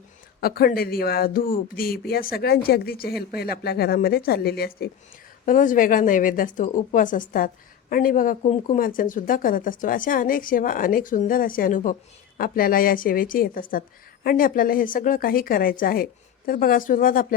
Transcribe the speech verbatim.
अखंड दिवा, धूप, दीप या सगळ्यांची अगदी चहलपहल आपल्या घरामध्ये चाललेली असते. रोज वेगळा नैवेद्य असतो, उपवास असतात आणि बघा कुंकुमार्चनसुद्धा करत असतो. अशा अनेक सेवा, अनेक सुंदर असे अनुभव आपल्याला या सेवेचे येत असतात आणि आपल्याला हे सगळं काही करायचं आहे. तर बघा सुरुवात आपल्याला